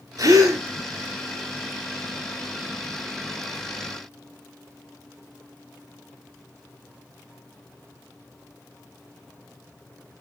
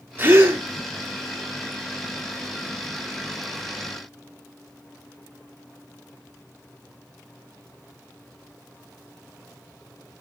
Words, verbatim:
(no speech)